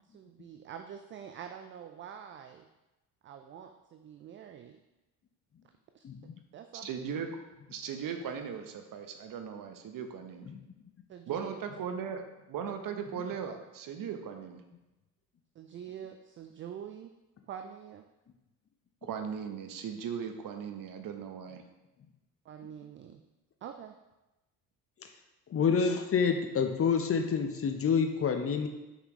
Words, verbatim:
to be. I'm just saying I don't know why I want to be married. That's all. Sijui sijui kwa nini will suffice. I don't know why. Sijui kwa nini. Mbona utaki kuolewa? Mbona utaki kuolewa? Sijui kwa nini. Sijui sijui kwa nini. Kwa nini? Sijui kwa nini. I don't know why. Kwa nini. Okay. Would have said a full sentence, sijui kwa nini.